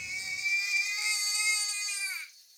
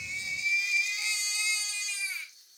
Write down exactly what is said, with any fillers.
(no speech)